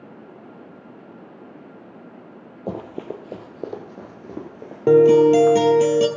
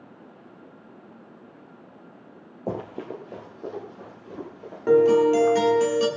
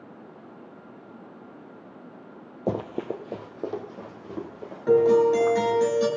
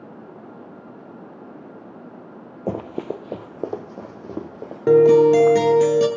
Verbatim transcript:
(no speech)